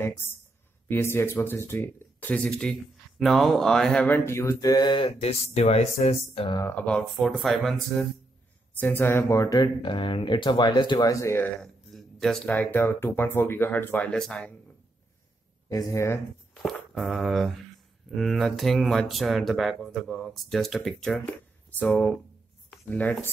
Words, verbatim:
X, P S U Xbox three sixty. Now I haven't used uh, this devices uh, about four to five months uh, since I have bought it, and it's a wireless device, uh, just like the two point four gigahertz wireless I is here. Uh, nothing much at the back of the box, just a picture. So let's